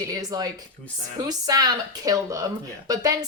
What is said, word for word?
is like, who's Sam? who's Sam? Kill them. Yeah. But then